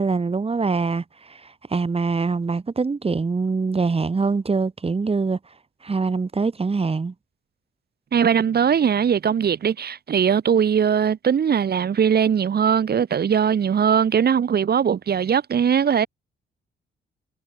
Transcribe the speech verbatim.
lần luôn á bà. À, mà bà có tính chuyện dài hạn hơn chưa? Kiểu như hai ba năm tới chẳng hạn. Hai ba năm tới hả? Về công việc đi thì ờ, tôi ờ, tính là làm freelance nhiều hơn, kiểu là tự do nhiều hơn, kiểu nó không có bị bó buộc giờ giấc á, có thể